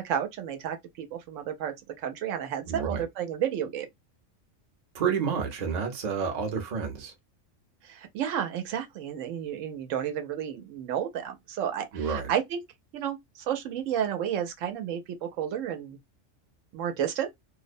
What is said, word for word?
couch and they talk to people from other parts of the country on a headset while they're Right. playing a video game. Pretty much, and that's, uh, all their friends. Yeah, exactly, and then you and you don't even really know them. So I Right. I think, you know, social media in a way has kind of made people colder and more distant.